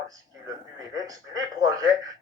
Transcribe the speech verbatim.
ce qui est le but et l'X, mais les projets